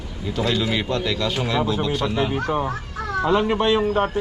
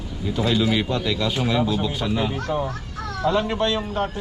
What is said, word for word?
Dito kayo lumipat eh, kaso ngayon bubuksan na. Dito. Alam niyo ba yung dati